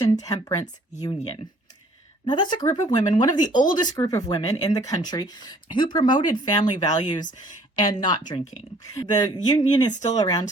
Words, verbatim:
Boston Temperance Union. Now, that's a group of women, one of the oldest group of women in the country, who promoted family values and not drinking. The union is still around